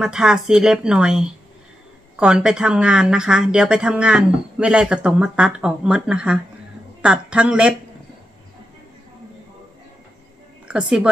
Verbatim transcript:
มาทาสีเล็บหน่อยก่อนไปทำงานนะคะเดี๋ยวไปทำงานไม่ไรก็ต้องมาตัดออกมดนะคะตัดทั้งเล็บก็สิบ